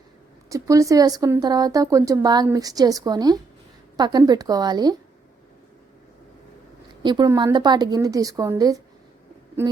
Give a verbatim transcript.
పులుసు వేసుకున్న తర్వాత కొంచెం బాగా మిక్స్ చేసుకొని పక్కన పెట్టుకోవాలి. ఇప్పుడు మందపాటి గిన్నె తీసుకోండి.